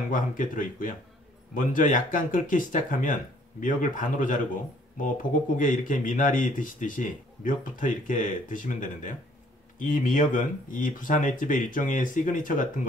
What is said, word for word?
과 함께 들어있고요. 먼저 약간 끓기 시작하면 미역을 반으로 자르고 뭐 보곡국에 이렇게 미나리 드시듯이 미역부터 이렇게 드시면 되는데요. 이 미역은 이 부산 횟집의 일종의 시그니처 같은 거